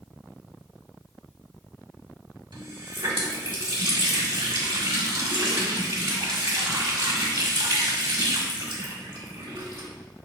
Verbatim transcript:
(no speech)